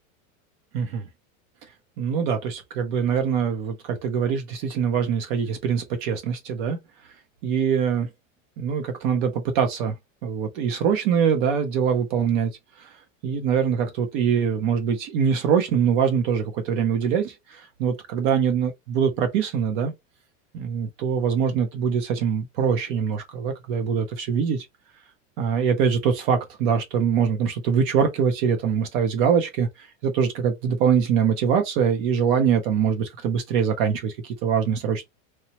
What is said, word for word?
Мгм. Ну да, то есть, как бы, наверно, вот как ты говоришь, действительно важно исходить из принципа честности, да. И, ну, и как-то надо попытаться вот и срочные, да, дела выполнять, и, наверно, как-то вот и, может быть, и несрочным, но важным тоже какое-то время уделять. Но вот когда они н будут прописаны, да, м, то, возможно, это будет с этим проще немножко, да, когда я буду это всё видеть. А, и опять же тот факт, да, что можно там что-то вычеркивать или там ставить галочки- это тоже какая-то дополнительная мотивация и желание там, может быть, как-то быстрее заканчивать какие-то важные срочные